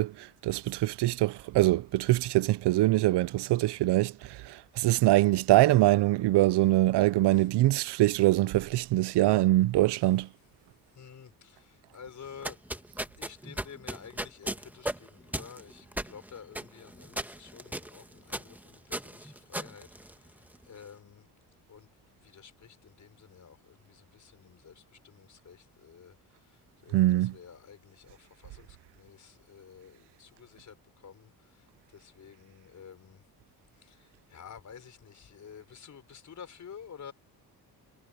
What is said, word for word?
Das betrifft dich doch, also betrifft dich jetzt nicht persönlich, aber interessiert dich vielleicht. Was ist denn eigentlich deine Meinung über so eine allgemeine Dienstpflicht oder so ein verpflichtendes Jahr in Deutschland? Hm, Also, ich stehe dem ja eigentlich eher kritisch gegenüber. Ich glaube da irgendwie an irgendwie schon auch an eine Freiheit. Ähm, und widerspricht in dem Sinne ja auch irgendwie so ein bisschen dem Selbstbestimmungsrecht, äh, das Hm. wir ja eigentlich auch verfassungsgemäß äh, zugesichert bekommen. Deswegen, ähm, ja, weiß ich nicht. Äh, bist du, bist du dafür oder?